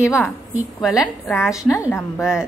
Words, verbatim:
ஓகேவா? Equivalent rational number.